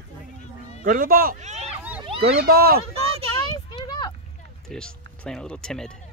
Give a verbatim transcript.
Go to the ball. Go to the ball. Go to the ball, guys. Get it up. They're just playing a little timid.